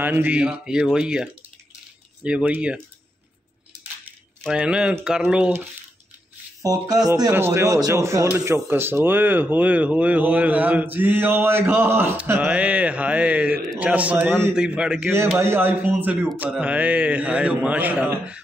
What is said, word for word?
हाँ जी, ये वही है, ये वही है है ना। कर लो फोकस, फोकस पे हो जाओ, फुल चौकस। ओए होए होए होए होए जी, ओ माय गॉड, हाय हाय, चस बनती बढ़ गई। ये भाई आईफोन से भी ऊपर है। हाय हाय माशाल्लाह।